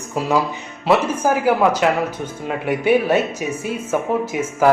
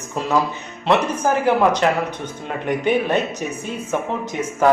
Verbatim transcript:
తెలుసుకుందాం. మొదటిసారిగా మా ఛానల్ చూస్తున్నట్లయితే లైక్ చేసి సపోర్ట్ చేస్తారు.